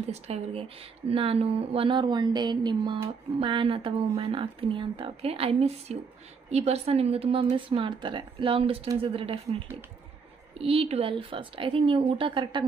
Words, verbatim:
ಇಷ್ಟ ಇವರಿಗೆ ನಾನು ಒನ್ ಆರ್ ಒನ್ ಡೇ ನಿಮ್ಮ ಮ್ಯಾನ್ ಅಥವಾ ವುಮೆನ್ ಆಗ್ತೀನಿ ಅಂತ. Okay, I miss you. ಈ ಪರ್ಸನ್ ನಿಮಗೆ ತುಂಬ ಮಿಸ್ ಮಾಡ್ತಾರೆ. ಲಾಂಗ್ ಡಿಸ್ಟೆನ್ಸ್ ಇದ್ದರೆ definitely. Heat well first. I think ನೀವು ಊಟ ಕರೆಕ್ಟಾಗಿ